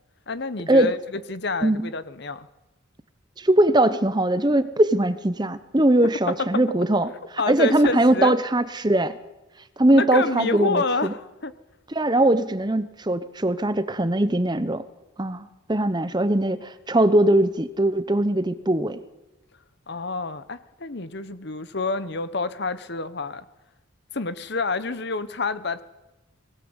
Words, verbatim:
啊，那你觉得这个鸡架的味嗯，道怎么样？就是味道挺好的，就是不喜欢鸡架，肉又少，全是骨头，啊，对，而且他们还用刀确实，叉吃，哎，他们用刀那更迷叉给我们吃。惑了。对啊，然后我就只能用手手抓着啃了一点点肉啊，非常难受，而且那个超多都是鸡，都是都是那个地部位。哦，哎，那你就是比如说你用刀叉吃的话，怎么吃啊？就是用叉子把